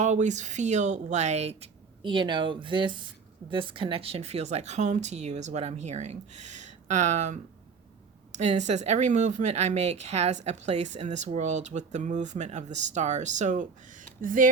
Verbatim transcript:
always feel like, you know, this this connection feels like home to you is what I'm hearing. Um, and it says, every movement I make has a place in this world with the movement of the stars. So there